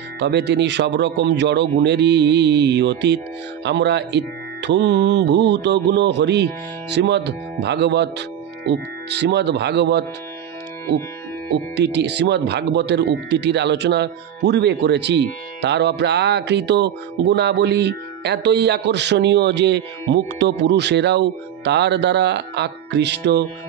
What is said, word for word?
তবে তিনি সব রকম জড় গুণেরই অতীত। আমরা ইত্থুংভূত গুণ হরি শ্রীমদ্ ভাগবত শ্রীমদ্ ভাগবত উক্তিটি শ্রীমদ্ ভাগবতের উক্তিটির আলোচনা পূর্বে করেছি। তার অপ্রাকৃত গুণাবলী এতই আকর্ষণীয় যে মুক্ত পুরুষেরাও তার দ্বারা আকৃষ্ট